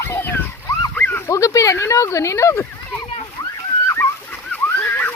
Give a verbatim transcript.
ಹೋಗು ಪಿರ ನೀನು ಹೋಗು ನೀನು ಹೋಗು